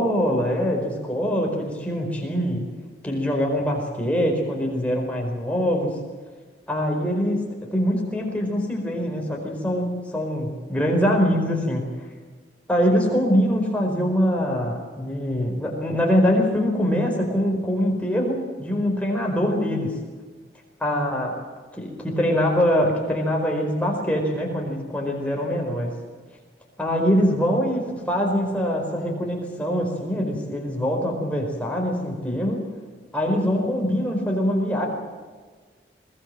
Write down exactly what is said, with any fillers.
escola, é, de escola, que eles tinham um time, que eles jogavam basquete quando eles eram mais novos. Aí eles, tem muito tempo que eles não se veem, né? Só que eles são, são grandes amigos, assim. Aí eles combinam de fazer uma. De, na, na verdade, o filme começa com, com o enterro de um treinador deles, a, que, que, treinava, que treinava eles basquete, né? Quando eles, quando eles eram menores. Aí eles vão e fazem essa, essa reconexão, assim, eles, eles voltam a conversar nesse enterro. Aí eles vão combinam de fazer uma viagem.